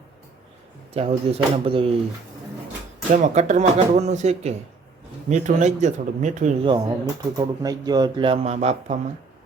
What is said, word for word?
ત્યાં સુધી છે ને બધું તેમાં કટરમાં કાઢવાનું છે કે મીઠું નાખી દે થોડુંક મીઠું જો મીઠું થોડુંક નાખી દો એટલે આમાં બાફામાં